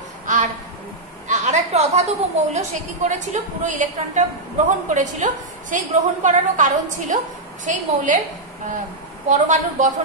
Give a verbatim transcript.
আর আর একটা অধাতব মৌল সে কি করেছিল, পুরো ইলেকট্রনটা গ্রহণ করেছিল। সেই গ্রহণ করারও কারণ ছিল সেই মৌলের পরমাণুর গঠন